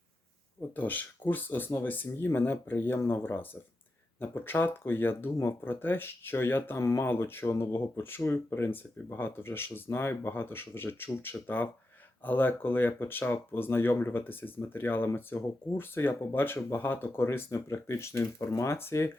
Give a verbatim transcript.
Отож, курс «Основи сім'ї» мене приємно вразив. На початку я думав про те, що я там мало чого нового почую, в принципі, багато вже що знаю, багато що вже чув, читав. Але коли я почав познайомлюватися з матеріалами цього курсу, я побачив багато корисної практичної інформації,